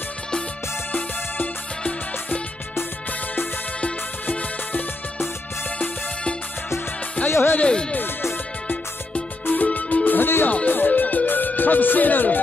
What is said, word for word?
ايوه هدي هدية خمسين ألف